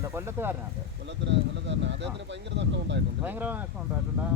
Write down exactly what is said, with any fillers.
കൊല്ലത്തുകാരനാണ് കൊല്ലത്തുകാരനാണ് അദ്ദേഹത്തിന് ഭയങ്കര നഷ്ടം ഉണ്ടായിട്ടുണ്ട് ഭയങ്കര നഷ്ടം ഉണ്ടായിട്ടുണ്ട്